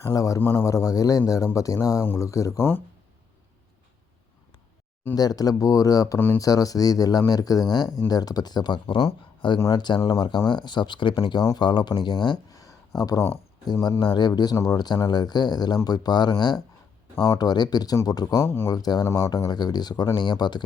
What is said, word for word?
நல்ல வருமானம் வர வகையில் இந்த இடம் பார்த்திங்கன்னா உங்களுக்கு இருக்கும். இந்த இடத்துல போரு அப்புறம் மின்சார வசதி இது எல்லாமே இருக்குதுங்க. இந்த இடத்த பற்றி தான் பார்க்க போகிறோம். அதுக்கு முன்னாடி சேனலில் மறக்காமல் சப்ஸ்கிரைப் பண்ணிக்கோங்க, ஃபாலோ பண்ணிக்கோங்க. அப்புறம் இது மாதிரி நிறைய வீடியோஸ் நம்மளோட சேனலில் இருக்குது, இதெல்லாம் போய் பாருங்கள். மாவட்டம் வரையே பிரிச்சும் போட்டிருக்கோம். உங்களுக்கு தேவையான மாவட்டங்களுக்கு வீடியோஸை கூட நீங்கள் பார்த்துக்கலாம்.